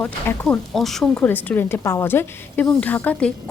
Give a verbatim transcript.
এখন অসংখ্য রেস্টুরেন্টে পাওয়া যায় এবং ঢাকাতে